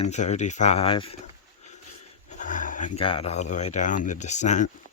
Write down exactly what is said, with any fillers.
thirty-five. I got all the way down the descent.